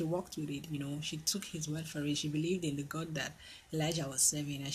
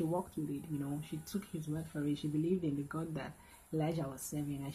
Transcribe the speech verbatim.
She walked with it, you know. She took his word for it. She believed in the God that Elijah was serving, and